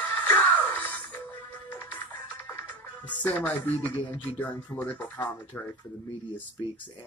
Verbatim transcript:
Sam I B to Ganji during political commentary for the Media Speaks.